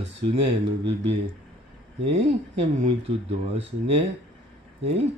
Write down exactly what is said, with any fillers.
Né, meu bebê? Hein? É muito dócil, né? Hein?